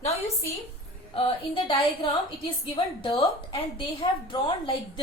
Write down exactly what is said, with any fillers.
Now you see uh, in the diagram it is given dirt and they have drawn like this.